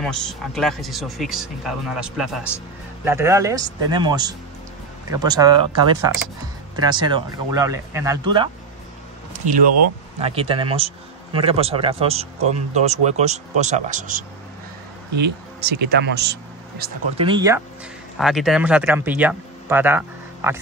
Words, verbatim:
Tenemos anclajes ISOFIX en cada una de las plazas laterales. Tenemos reposacabezas trasero regulable en altura. Y luego aquí tenemos un reposabrazos con dos huecos posavasos. Y si quitamos esta cortinilla, aquí tenemos la trampilla para